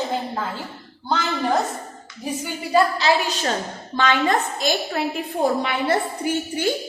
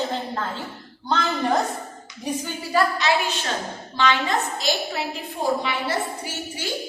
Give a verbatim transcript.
seven nine minus, this will be the addition, minus eight twenty-four minus three three